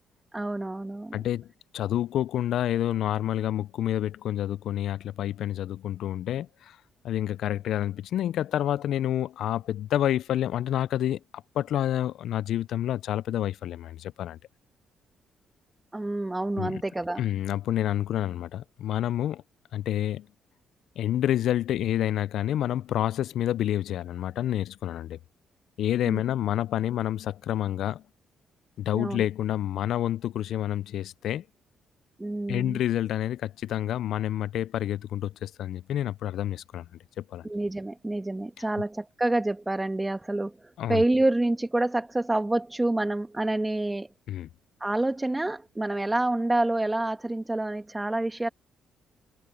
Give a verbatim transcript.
అవునవునవును. అంటే చదువుకోకుండా ఏదో నార్మల్‌గా ముక్కు మీద పెట్టుకొని చదువుకొని, అట్లా పైపైన చదువుకుంటూ ఉంటే, అది ఇంకా కరెక్ట్ కాదనిపించింది. ఇంకా తర్వాత నేను ఆ పెద్ద వైఫల్యం అంటే నాకది అప్పట్లో ఆహ్, నా జీవితంలో అది చాలా పెద్ద వైఫల్యం అండి చెప్పాలంటే. హ్మ్. అవును. హ్మ్. అంతే కదా! హ్మ్. అప్పుడు నేను అనుకున్నాననమాట. మనము అంటే ఎండ్ రిజల్ట్ ఏదైనా కానీ మనం ప్రాసెస్ మీద బిలీవ్ చేయాలనమాట అని నేర్చుకున్నానండి. హ్మ్. ఏదేమైనా మన పని మనం సక్రమంగా, డౌట్ అవును. లేకుండా మన వంతు కృషి మనం చేస్తే ఎండ్ హ్మ్. రిజల్ట్ అనేది ఖచ్చితంగా మనెమ్మటే పరిగెత్తుకుంటూ వచ్చేస్తదని చెప్పి నేనప్పుడు అర్థం చేసుకున్నానండి చెప్పాలంటే. నిజమే. నిజమే. చాలా చక్కగా చెప్పారండి. అసలు అవును. ఫెయిల్యూర్ నుంచి కూడా సక్సెస్ అవ్వచ్చు మనం అననే హ్మ్. ఆలోచన మనం ఎలా ఉండాలో, ఎలా ఆచరించాలో అని చాలా విషయాలు